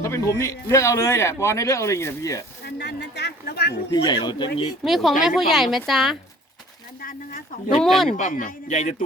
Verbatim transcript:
ถ้าเป็นผมนี่เลือกเอาเลยอ่ะปอนให้เลือกเอาเลยอย่างเงี้ยพี่อ่ะดันๆนะจ๊ะระวังพี่ใหญ่เราจะมีของแม่ผู้ใหญ่ไหมจ๊ะดันๆนะคะสองลูกม่วนใหญ่จะ